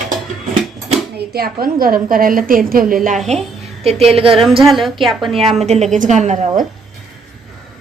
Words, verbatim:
इथे आपण गरम करायला तेल ठेवलेलं आहे. ते तेल गरम झालं की आपण यामध्ये लगेच घालणार आहोत